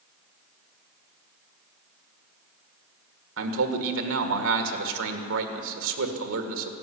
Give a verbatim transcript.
I'm told that even now my eyes have a strange brightness, a swift alertness of